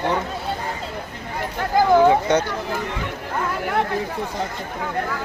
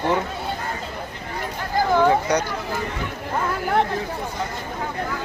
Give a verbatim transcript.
शकतात.